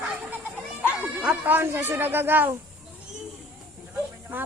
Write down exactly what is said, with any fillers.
Mapan, saya sudah gagal.